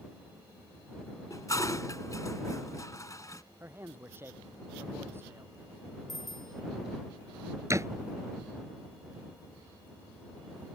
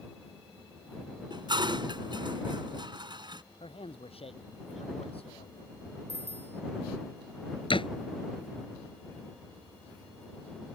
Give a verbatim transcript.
Her hands were shaking.